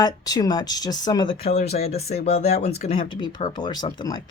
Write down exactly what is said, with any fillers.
Not too much, just some of the colors I had to say, well, that one's going to have to be purple or something like that.